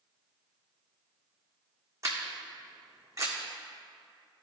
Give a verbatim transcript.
(no speech)